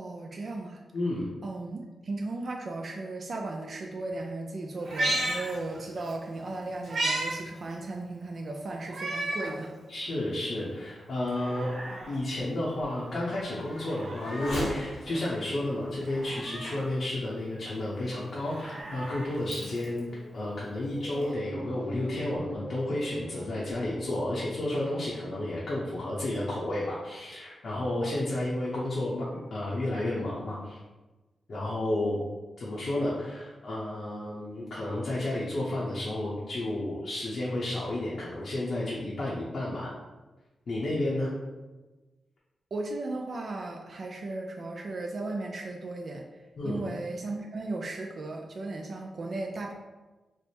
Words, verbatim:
哦，这样啊。嗯。哦，平常的话主要是下馆子吃多一点，还是自己做多一点？因为我知道肯定澳大利亚那边，尤其是华人餐厅，它那个饭是非常贵的。是是，呃，以前的话刚开始工作的话，因为就像你说的嘛，这边其实去外面吃的那个成本非常高，那更多的时间，呃，可能一周得有个五六天，我们都会选择在家里做，而且做出来的东西可能也更符合自己的口味吧。然后现在因为工作慢，呃，越来越忙嘛，然后怎么说呢？嗯，可能在家里做饭的时候就时间会少一点，可能现在就一半一半吧。你那边呢？我这边的话，还是主要是在外面吃的多一点，因嗯为像这边有食阁，就有点像国内大